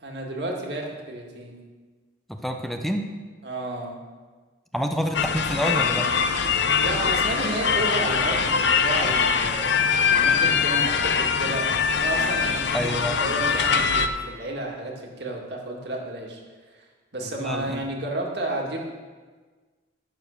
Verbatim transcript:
انا دلوقتي باخد كرياتين. طب بتاخد كرياتين؟ اه. عملت فترة تحميل في الأول ولا لأ؟ لا انا سمعت ان هي بتقول على الوقت بتاعي ممكن تعمل مشاكل في الكلى. انا اصلا أيوه. تقريبا في عندي في في العيله حاجات في الكلى وبتاع، فقلت لا بلاش. بس لا ما لا يعني جربت اديله.